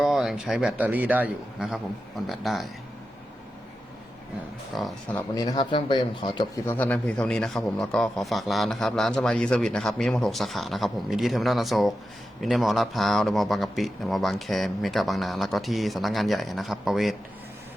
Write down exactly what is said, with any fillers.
ก็ยังใช้แบตเตอรี่ได้อยู่นะครับผมออนแบตได้ก็สำหรับวันนี้นะครับช่างเปรมขอจบคลิปสั้นๆเพียงเท่านี้นะครับผมแล้วก็ขอฝากร้านนะครับร้านสบายดีเซอร์วิสนะครับมีทั้งหมดหกสาขานะครับผมมีที่เทอร์มินอลอโศกมีในมอลล์ลาดพร้าวในมอลล์บางกะปิในมอลล์บางแคเมกะบางนาแล้วก็ที่สำนักงานใหญ่นะครับประเวศ